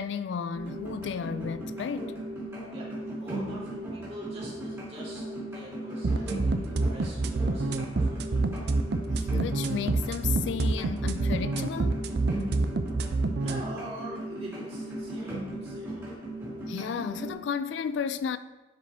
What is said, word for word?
depending on who they are with, right? Yeah, both of people just just their personality, the rest of the person. Which makes them sane, unpredictable. Yeah, or very insincere, I would say. Yeah, so the confident personality